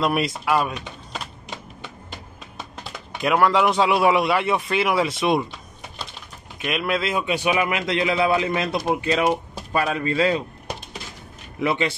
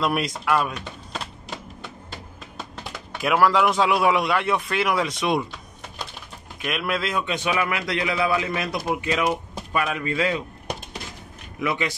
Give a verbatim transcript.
Mis aves. Quiero mandar un saludo a los gallos finos del sur, que él me dijo que solamente yo le daba alimento porque era para el video. Lo que